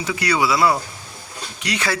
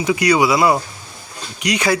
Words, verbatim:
কিন্তু কি হবো জানো, কি খাইতে